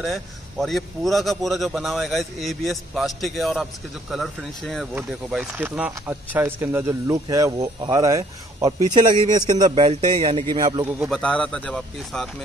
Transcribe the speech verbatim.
है और ये पूरा का पूरा जो बना हुआ है guys A B S plastic है और आप इसके जो कलर फिनिशिंग है वो देखो भाई कितना अच्छा इसके अंदर जो लुक है वो आ रहा है। और पीछे लगी हुई है इसके अंदर बेल्ट है, यानी कि मैं आप लोगों को बता रहा था जब आपके साथ में